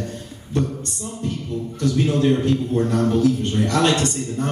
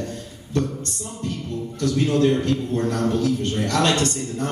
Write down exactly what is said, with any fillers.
But some people, because we know there are people who are non-believers, right? I like to say the non